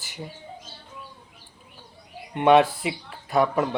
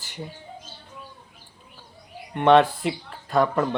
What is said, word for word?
છે. માસિક થાપણ